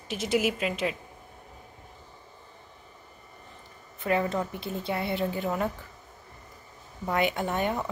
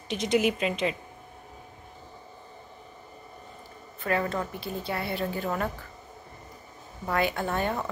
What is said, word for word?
Digitally printed. Forever dot P के लिए क्या है रंग रौनक बाय अलाया और